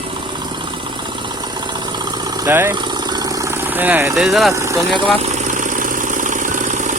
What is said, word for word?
Đấy, đây này, đây rất là thủ công nha các bác.